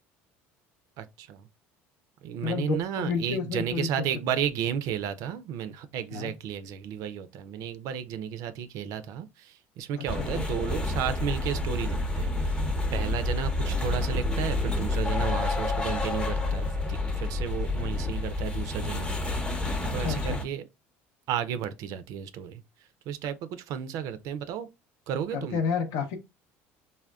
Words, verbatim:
अच्छा। मतलब मैंने दो ना तीन घंटे एक उसमें जने के पूरे साथ एक चक्कर। बार ये गेम खेला था। मैं हाँ। एग्जैक्टली एग्जैक्टली वही होता है। मैंने एक बार एक जने के साथ ये खेला था। इसमें क्या होता है, अच्छा। दो लोग साथ मिलके स्टोरी लिखते हैं। पहला जना कुछ थोड़ा सा लिखता है, फिर दूसरा जना वहाँ से उसको कंटिन्यू करता है, ती- फिर से वो वहीं से ही करता है दूसरा जना। तो ऐसे अच्छा। करके आगे बढ़ती जाती है स्टोरी। तो इस टाइप का कुछ फन सा करते हैं, बताओ करोगे करते तुम? हैं ना यार, काफी